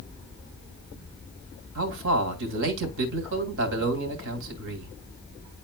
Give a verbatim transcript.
How far do the later biblical and Babylonian accounts agree?